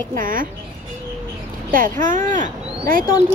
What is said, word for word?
เล็กนะแต่ถ้าได้ต้น